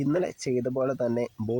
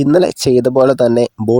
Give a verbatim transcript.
ഇന്നലെ ചെയ്ത പോലെ തന്നെ